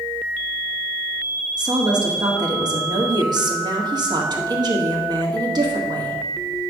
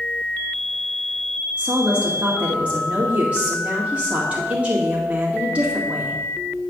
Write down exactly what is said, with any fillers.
Saul must have thought that it was of no use, so now he sought to injure the young man in a different way.